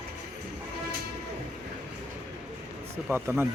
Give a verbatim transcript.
பார்த்தோன்னா